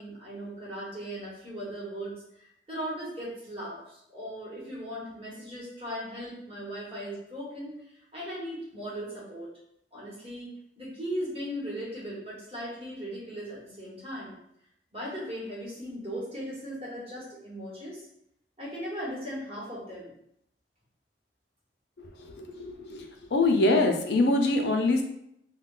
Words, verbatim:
I know karate and a few other words, there always gets laughs. Or if you want messages, try help, my Wi Fi is broken and I need model support. Honestly, the key is being relatable but slightly ridiculous at the same time. By the way, have you seen those statuses that are just emojis? I can never understand half of them. Oh yes, emoji only